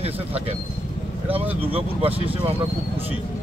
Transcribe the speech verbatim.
এসে থাকেন। এটা আমাদের দুর্গাপুরবাসী হিসেবে আমরা খুব খুশি।